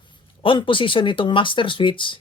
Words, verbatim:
on position nitong master switch,